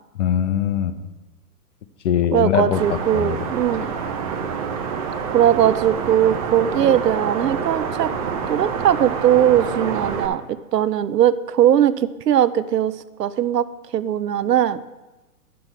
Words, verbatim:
음, 그치. 옛날 그래가지고, 보다 그런 거. 음, 그래가지고 거기에 대한 해결책 뚜렷하게 떠오르진 않아. 일단은 왜 결혼을 기피하게 되었을까 생각해보면은